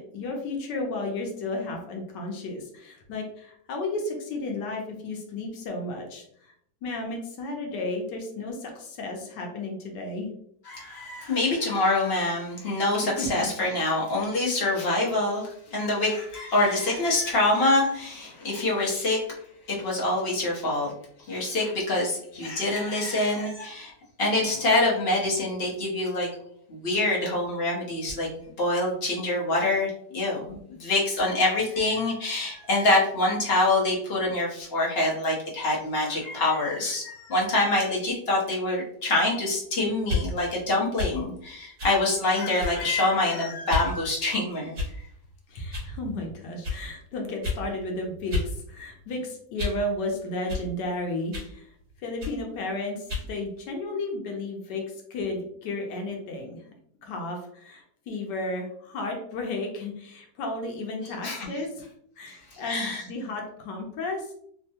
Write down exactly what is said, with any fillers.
your future while you're still half unconscious. Like, how will you succeed in life if you sleep so much? Ma'am, it's Saturday. There's no success happening today. Maybe tomorrow, ma'am. No success for now, only survival. And the weak or the sickness trauma, if you were sick, it was always your fault. You're sick because you didn't listen. And instead of medicine, they give you like weird home remedies like boiled ginger water, ew, Vicks on everything, and that one towel they put on your forehead like it had magic powers. One time I legit thought they were trying to steam me like a dumpling. I was lying there like a shawma in a bamboo streamer. Oh my gosh, don't get started with the Vicks. Vicks era was legendary. Filipino parents, they genuinely believe Vicks could cure anything: cough, fever, heartbreak, probably even taxes. And the hot compress?